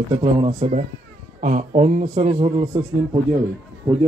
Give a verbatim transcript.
teplého na sebe a on se rozhodl se s ním podělit. podělit